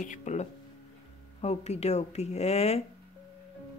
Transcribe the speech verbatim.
Hopie dopie, hè?